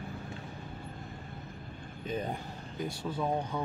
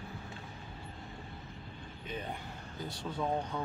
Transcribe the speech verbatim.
Yeah, this was all home.